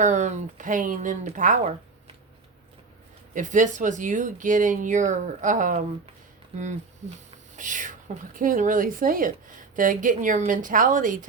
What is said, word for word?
turned pain into power. If this was you getting your, um, I can't really say it, to getting your mentality